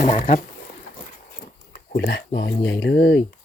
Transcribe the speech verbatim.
ขนาดครับคุณละนอนใหญ่เลย